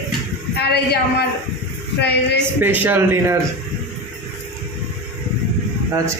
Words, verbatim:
আর এই যে আমার ফ্রাইড রাইস স্পেশাল ডিনার আজকে